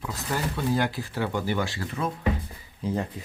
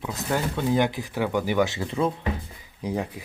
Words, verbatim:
Простенько, ніяких треба ні ваших дров, ніяких